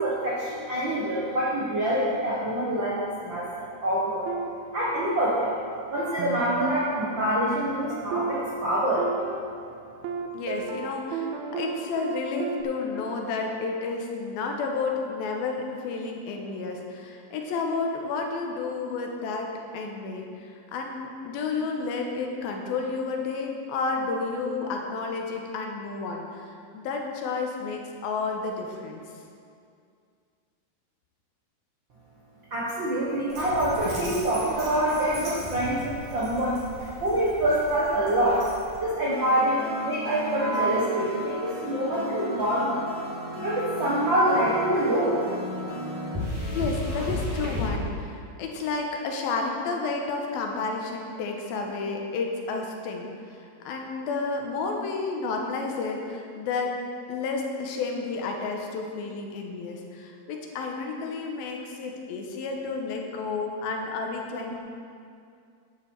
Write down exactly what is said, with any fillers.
perfection anywhere, but in reality, a human life is messy, awkward, and imperfect. Once you remember that, comparison loses half its power. Yes, you know, it's a relief to know that it is not about never feeling envious. It's about what you do with that envy. And do you let it control your day or do you acknowledge it and move on? That choice makes all the difference. Absolutely. I also feel talking about it with friends, someone who we trust us a lot. Just admiring, hey, I felt jealous today. Make us slower and normal. But it's somehow letting go. Yes, that is true one. It's like a sharing the weight of comparison takes away its a sting. And the more we normalize it, the less shame we attach to feeling envious, which ironically makes it easier to let go and uh, reclaim.